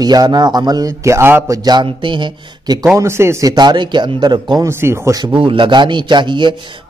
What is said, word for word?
याना अमल कि आप जानते हैं कि कौन से सितारे के अंदर कौन सी खुशबू लगानी चाहिए।